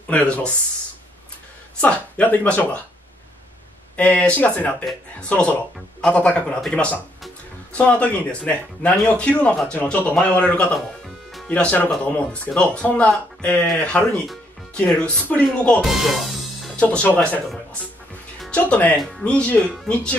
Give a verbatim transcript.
お願いいたします。さあ、やっていきましょうか。えー、しがつになってそろそろ暖かくなってきました。そんな時にですね、何を着るのかっていうのをちょっと迷われる方もいらっしゃるかと思うんですけど、そんな、えー、春に着れるスプリングコートを今日はちょっと紹介したいと思います。ちょっとね、にじゅう、日中